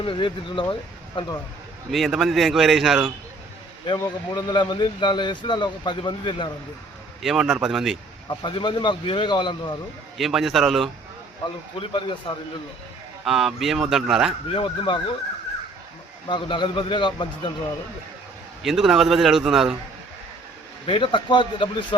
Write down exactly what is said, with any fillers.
తింటున్నామని అంటున్నారు. మీ ఎంతమంది ఎంక్వైరీ చేసినారు? మేము ఒక మూడు వందల మంది దానిలో వేస్తే దానిలో ఒక పది మంది తిన్నారు అండి. ఏమంటున్నారు పది మంది? ఆ పది మంది మాకు బియ్యమే కావాలంటున్నారు. ఏం పని చేస్తారు వాళ్ళు? వాళ్ళు కూలి పని చేస్తారు ఇల్లులో. బియ్యం వద్దంటున్నారా? బియ్యం వద్దు మాకు, మాకు నగదు బదిలీ మంచిది అంటున్నారు. ఎందుకు నగదు బదిలీ అడుగుతున్నారు? బయట తక్కువ డబ్బులు ఇస్తారు.